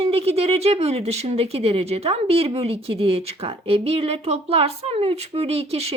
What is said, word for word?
içindeki derece bölü dışındaki dereceden bir bölü iki diye çıkar. E bir ile toplarsam üç bölü iki şey